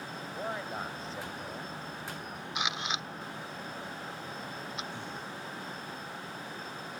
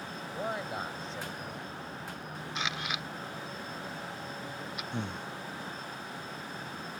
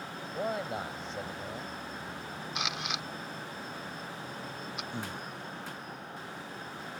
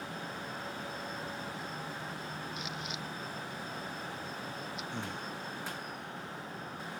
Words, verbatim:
Hmm.